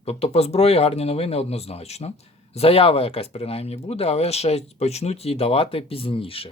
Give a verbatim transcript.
Тобто по зброї гарні новини однозначно. Заява якась принаймні буде, але ще почнуть її давати пізніше.